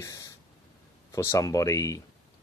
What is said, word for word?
for somebody